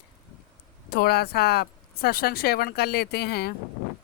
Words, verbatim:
थोड़ा सा सत्संग श्रवण कर लेते हैं।